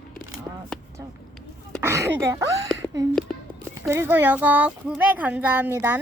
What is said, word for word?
어, 좀 안 돼요. 음. 그리고 이거 구매 감사합니다.